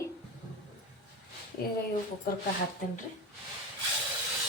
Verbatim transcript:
ಈಗ ಇವು ಕುಕ್ಕರ್ಗೆ ಹಾಕ್ತೀನಿ ರೀ.